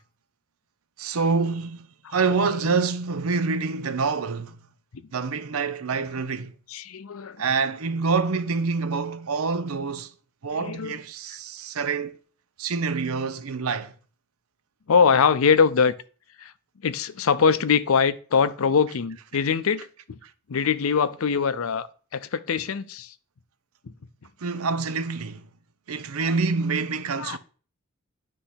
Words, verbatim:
So, I was just rereading the novel, The Midnight Library, and it got me thinking about all those what if seren- scenarios in life. Oh, I have heard of that. It's supposed to be quite thought provoking, isn't it? Did it live up to your uh, expectations? Mm, absolutely. It really made me consider